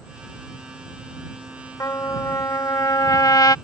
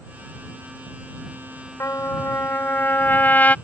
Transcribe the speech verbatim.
(no speech)